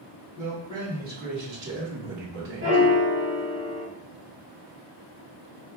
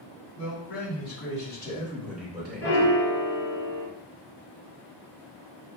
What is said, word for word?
Well, Granny is gracious to everybody but Auntie.